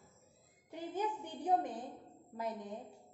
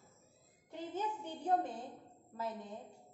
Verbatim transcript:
previous video में मैंने